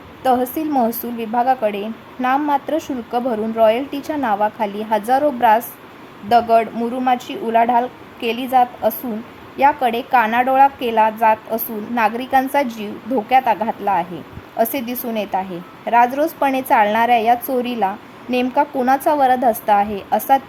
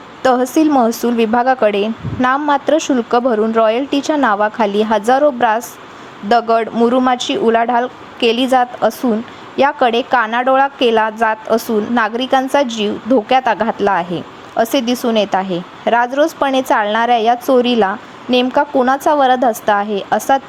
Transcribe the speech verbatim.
तहसील महसूल विभागाकडे नाममात्र शुल्क भरून रॉयल्टीच्या नावाखाली हजारो ब्रास दगड मुरुमाची उलाढाल केली जात असून याकडे कानाडोळा केला जात असून नागरिकांचा जीव धोक्यात घातला आहे असे दिसून येत आहे। राजरोसपणे चालणाऱ्या या चोरीला नेमका कोणाचा वरदहस्त आहे असा